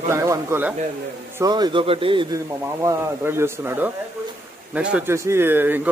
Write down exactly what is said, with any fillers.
అనుకోలే. సో ఇదొకటి, ఇది మా మామ డ్రైవ్ చేస్తున్నాడు. నెక్స్ట్ వచ్చేసి ఇంకో